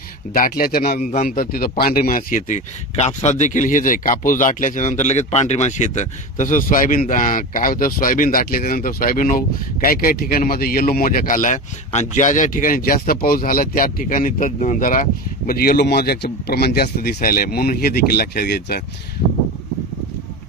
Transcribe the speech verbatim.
दाटल्याच्या नंतर तिथं पांढरी माशी येते. कापसात देखील हेच आहे, कापूस दाटल्याच्या नंतर लगेच पांढरी माशी येतं. तसं सोयाबीन काय होतं, सोयाबीन दाटल्याच्या नंतर सोयाबीन काही काही ठिकाणी मध्ये येलो मोजॅक आलाय आणि ज्या ज्या ठिकाणी जास्त पाऊस झाला त्या ठिकाणी तर जरा म्हणजे येलो मोजॅकचं प्रमाण जास्त दिसायला आहे, म्हणून हे देखील लक्षात घ्यायचं.